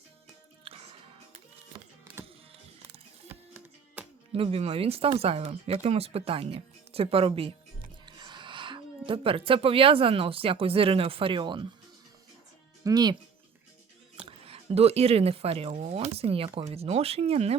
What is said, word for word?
Любі мої, він став зайвим в якомусь питанні, цей Парубій. Тепер, це пов'язано з якоюсь Іриною Фаріон? Ні. До Ірини Фаріон це ніякого відношення не